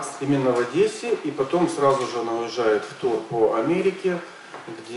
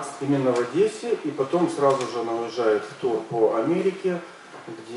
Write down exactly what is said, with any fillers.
Именно в Одессе, и потом сразу же она уезжает в тур по Америке, где